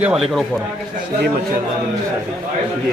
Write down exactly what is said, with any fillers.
हवाले करो फौरन। ये मच्छरदानी